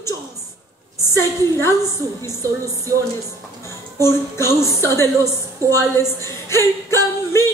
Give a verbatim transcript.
Muchos seguirán sus disoluciones, por causa de los cuales el camino